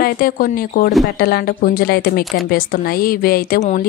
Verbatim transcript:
అయితే కొన్ని కోడి పెట్టలాంటి పుంజులు అయితే మీకు కనిపిస్తున్నాయి. ఇవి అయితే ఓన్లీ